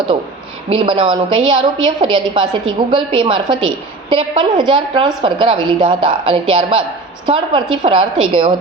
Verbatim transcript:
હતો। બિલ બનાવવાનું કહી આરોપીએ ફરિયાદી પાસેથી ગૂગલ પે મારફતે ત્રેપન હજાર ટ્રાન્સફર કરાવી લીધા હતા અને ત્યારબાદ સ્થળ પરથી ફરાર થઈ ગયો હતો।